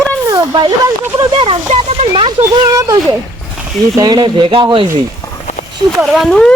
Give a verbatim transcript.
ભાઈ ભાઈ છોકરો બે રમતા હતા પણ માર છોકરો નતો છે. ઈ તઈને ભેગા હોય છે. શું કરવાનું?